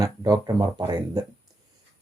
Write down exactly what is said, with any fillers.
ഡോക്ടർമാർ പറയുന്നത്.